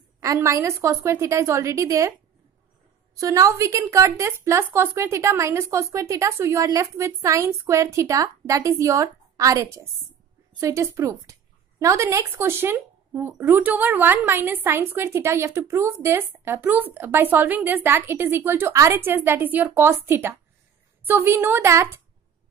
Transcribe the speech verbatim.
and minus cos square theta is already there. So now we can cut this plus cos square theta minus cos square theta. So you are left with sin square theta, that is your R H S. So it is proved. Now the next question, root over one minus sin square theta, you have to prove this, uh, prove by solving this that it is equal to R H S, that is your cos theta. So we know that